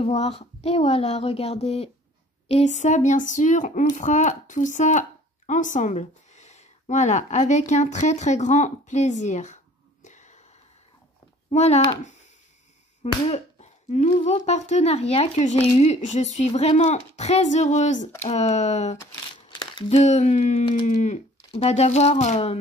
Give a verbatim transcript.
voir. Et voilà, regardez. Et ça, bien sûr, on fera tout ça ensemble. Voilà, avec un très très grand plaisir. Voilà, le nouveau partenariat que j'ai eu. Je suis vraiment très heureuse euh, de bah, d'avoir... Euh,